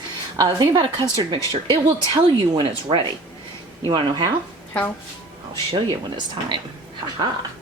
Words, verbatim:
Uh, the thing about a custard mixture, it will tell you when it's ready. You want to know how? How? I'll show you when it's time. Haha.